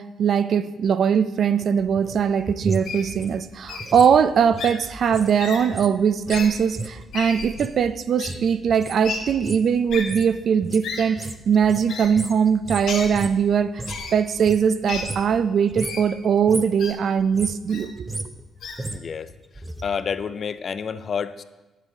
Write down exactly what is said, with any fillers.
like if loyal friends, and the birds are like a cheerful singers. All uh, pets have their own uh, wisdoms, and if the pets would speak, like I think evening would be a feel different. Imagine coming home tired and your pet says us that I waited for all the day, I missed you. Yes, uh, that would make anyone hurt